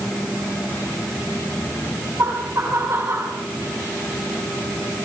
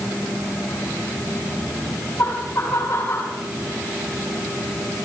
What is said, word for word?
(no speech)